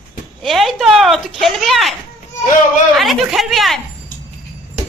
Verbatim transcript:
এই তো তুই খেলবি আয়, আরে তুই খেলবি আয়।